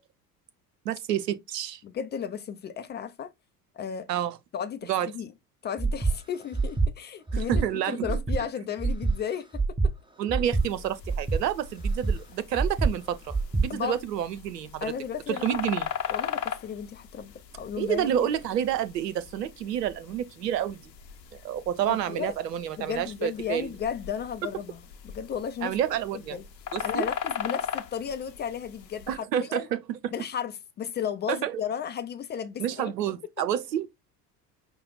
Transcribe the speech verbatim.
بس يا ستي. بجد. لا بس في الاخر عارفه، آه اه. تقعدي جعد. تحسبي تقعدي تحسبي كميه الفلوس اللي لا صرفتيها عشان تعملي بيتزاي. والنبي يا اختي ما صرفتي حاجه، لا بس البيتزا دل... ده الكلام ده كان من فتره، البيتزا ما دلوقتي ب اربعمية جنيه انا حضرتك، دلوقتي لا، ثلاثمية جنيه. والله بكسر يا بنتي حتى ربنا اقول لهم ايه ده ده اللي بقول بلاش. لك عليه ده قد ايه؟ ده الصينيه الكبيره الالمونيا الكبيره قوي دي. وطبعا اعمليها في والله المونيا، ما تعمليهاش بجد في بجد يعني تيفال. بجد انا هجربها بجد والله عشان نفسي اعمليها في اجرب المونيا. التيفال. انا بصي هنفذ بنفس الطريقه اللي قلتي عليها دي بجد حرفيا بالحرف، بس لو باظت يا رنا هاجي بصي مش البسك فيها. هتبوظ. بصي